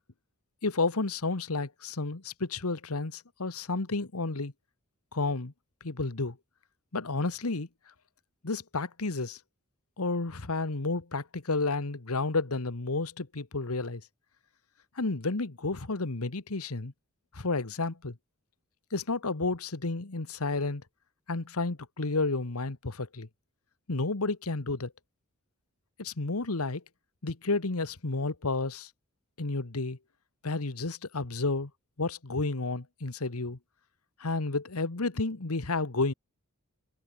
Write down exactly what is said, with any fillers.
If often sounds like some spiritual trance or something only calm people do. But honestly, these practices are far more practical and grounded than the most people realize. And when we go for the meditation, for example, it's not about sitting in silent and trying to clear your mind perfectly. Nobody can do that. It's more like the creating a small pause in your day where you just observe what's going on inside you and with everything we have going.